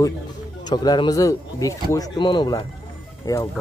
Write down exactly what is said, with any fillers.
Cho'klarimizni bekitib qo'yishibdi mana bular.